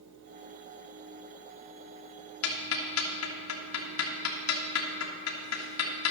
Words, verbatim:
(no speech)